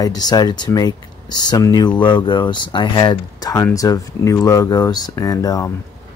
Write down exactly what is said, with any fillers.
I decided to make some new logos. I had tons of new logos, and um,